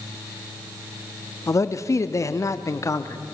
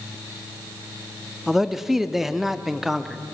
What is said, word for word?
Although defeated, they had not been conquered.